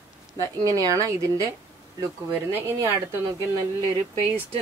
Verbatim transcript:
ഇങ്ങനെയാണ് ഇതിന്റെ ലുക്ക് വരുന്നത്. ഇനി അടുത്ത് നോക്കിയാൽ നല്ലൊരു പേസ്റ്റ്